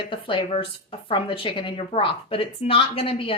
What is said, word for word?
get the flavors from the chicken in your broth, but it's not going to be